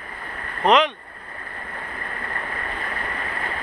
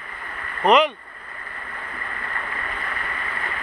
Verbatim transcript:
قول